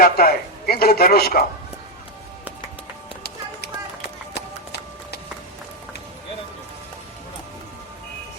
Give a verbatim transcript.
आता है इंद्रधनुष का।